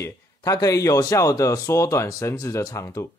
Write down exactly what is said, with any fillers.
它可以有效的缩短绳子的长度。